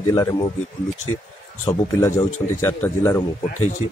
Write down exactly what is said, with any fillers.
जिले में भी बुलूची सबू पिला जाऊँच चार्टा जिले में पठे